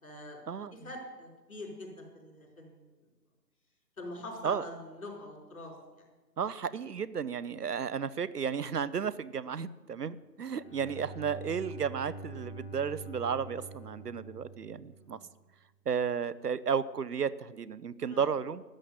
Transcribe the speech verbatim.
ففي آه. فرق كبير جدًا في ال في ال في المحافظة آه. على اللغة والتراث يعني. آه حقيقي جدًا، يعني أ أنا فاك يعني إحنا عندنا في الجامعات تمام، يعني إحنا إيه الجامعات اللي بتدرّس بالعربي أصلًا عندنا دلوقتي يعني في مصر؟ آآ ت أو الكليات تحديدًا، يمكن دار إمم. علوم؟